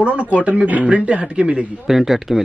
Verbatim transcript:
ना कॉटन में भी प्रिंटें हटके मिलेगी, प्रिंट हटके